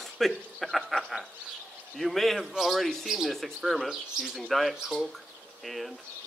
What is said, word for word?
You may have already seen this experiment using Diet Coke and